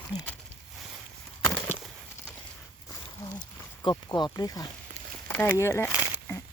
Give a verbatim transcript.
นี่กรอบๆเลยค่ะได้เยอะแล้ว